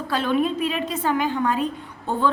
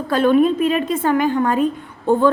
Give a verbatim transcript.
colonial period के समय हमारी ओवर